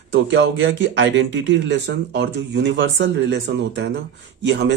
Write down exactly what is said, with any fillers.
तो क्या हो गया कि आइडेंटिटी रिलेशन और जो यूनिवर्सल रिलेशन होता है ना, ये हमें